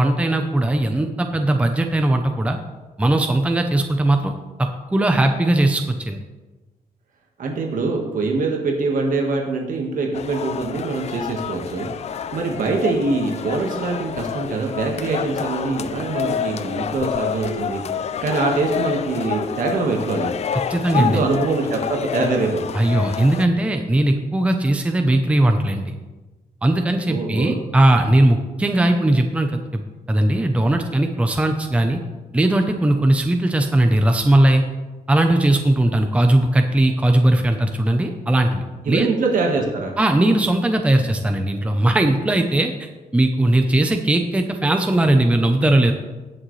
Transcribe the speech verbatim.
వంటైనా కూడా ఎంత పెద్ద బడ్జెట్ అయిన వంట కూడా మనం సొంతంగా చేసుకుంటే మాత్రం తక్కువలో హ్యాపీగా చేసుకొచ్చింది. అంటే ఇప్పుడు పొయ్యి మీద పెట్టి వండే వాటినంటే ఇంట్లో ఎక్విప్‌మెంట్ ఉంటుంది. మనం చేసేసుకోవచ్చు. మరి బయట ఈ పోల్చడానికి కష్టం కదా! బేకరీ ఐటెమ్స్ అనేది ఎక్కడ మనకి ఇంట్లో సాధ్యమవుతుంది. కానీ ఆ టేస్ట్ మనకి త్యాగం పెట్టుకోవాలి. ఖచ్చితంగా అండి. ఇంట్లో అనుభవం చెప్పక తేగలేము. అయ్యో! ఎందుకంటే నేను ఎక్కువగా చేసేదే బేకరీ వంటలండి. అందుకని చెప్పి ఓహో! ఆ! నేను ముఖ్యంగా ఇప్పుడు నేను చెప్తున్నాను కద్ చెప్ కదండీ! డోనట్స్ గాని, క్రోసాంట్స్ గాని, లేదు అంటే కొన్ని కొన్ని స్వీటులు చేస్తానండి. రసమలై అలాంటివి చేసుకుంటూ ఉంటాను. కాజు కట్లీ, కాజు బర్ఫీ అంటారు చూడండి అలాంటివి. లే ఇవన్నీ ఇంట్లో తయారు చేస్తారా? ఆ! నేను సొంతంగా తయారు చేస్తానండి ఇంట్లో. మా ఇంట్లో అయితే మీకు నేను చేసే కేక్‌కైతే ఫ్యాన్స్ ఉన్నారండి. మీరు నమ్ముతారో లేదో.